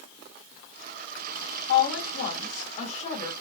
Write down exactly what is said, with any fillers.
All at once, a shudder